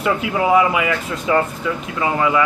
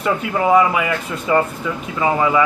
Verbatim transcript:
So keeping a lot of my extra stuff, still keeping all my